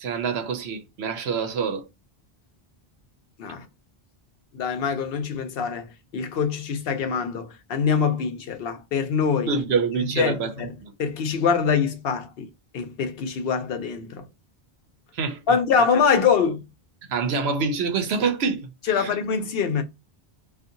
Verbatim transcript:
Se n'è andata così, mi ha lasciato da solo. No. Dai, Michael, non ci pensare. Il coach ci sta chiamando. Andiamo a vincerla. Per noi, Dobbiamo vincere la per, partita. per chi ci guarda dagli sparti e per chi ci guarda dentro. Andiamo, Michael! Andiamo a vincere questa partita. Ce la faremo insieme.